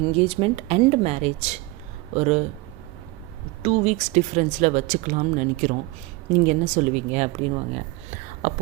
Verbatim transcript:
Engagement and marriage ஒரு two weeks டிஃப்ரென்ஸில் வச்சுக்கலாம்னு நினைக்கிறோம், நீங்கள் என்ன சொல்லுவீங்க அப்படின்வாங்க.